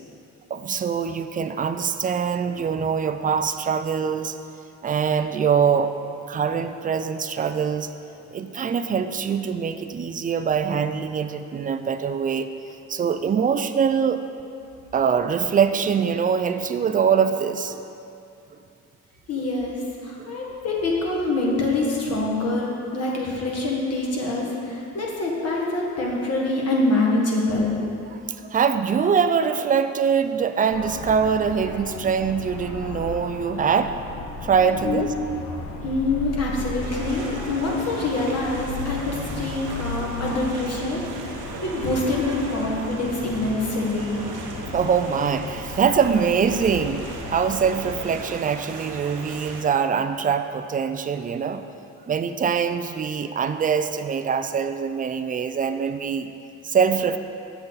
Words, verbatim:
so you can understand, you know, your past struggles and your current present struggles. It kind of helps you to make it easier by handling it in a better way. So emotional uh, reflection, you know, helps you with all of this. Yes, and we become mentally stronger, like reflection teaches us that setbacks are temporary and manageable. Have you ever reflected and discovered a hidden strength you didn't know you had prior to this? Mm, absolutely. Once I realized I could stay calm under pressure, it boosted my confidence immensely. Oh my, that's amazing how self reflection actually reveals our untapped potential, you know. Many times we underestimate ourselves in many ways, and when we self